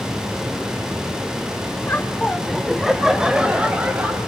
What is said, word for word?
(no speech)